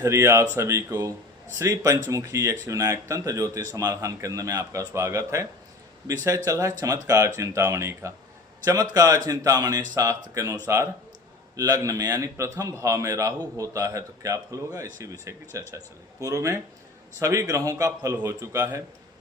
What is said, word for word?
हरि आप सभी को श्री पंचमुखी यक्ष विनायक तंत्र ज्योतिष समाधान केंद्र में आपका स्वागत है। विषय चल रहा है चमत्कार चिंतामणि का। चमत्कार चिंतामणि शास्त्र के अनुसार लग्न में यानी प्रथम भाव में राहु होता है तो क्या फल होगा, इसी विषय की चर्चा चलेगी। पूर्व में सभी ग्रहों का फल हो चुका है।